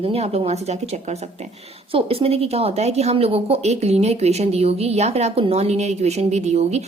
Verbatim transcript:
आप लोग वहां से जाके चेक कर सकते हैं। सो so, इसमें देखिए क्या होता है कि हम लोगों को एक लीनियर इक्वेशन दी होगी या फिर आपको नॉन लीनियर इक्वेशन भी दी होगी।